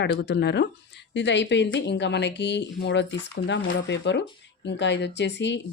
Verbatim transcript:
అడుగుతున్నారు. ఇది అయిపోయింది. ఇంకా మనకి మూడో తీసుకుందాం, మూడో పేపరు. ఇంకా ఇది వచ్చేసి